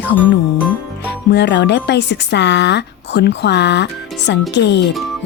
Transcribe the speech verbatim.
ของหนูเมื่อเราได้ไปศึกษาค้นคว้าสังเกต